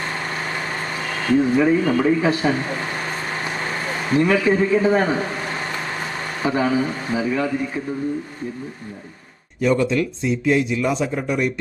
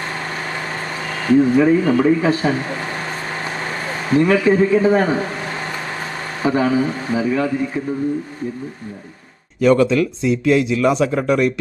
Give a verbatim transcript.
നിങ്ങളുടെയും നമ്മുടെയും കാശാണ്, നിങ്ങൾക്ക് ലഭിക്കേണ്ടതാണ്. അതാണ് നൽകാതിരിക്കുന്നത് എന്ന് ഞാൻ. യോഗത്തിൽ സി പി ഐ ജില്ലാ സെക്രട്ടറി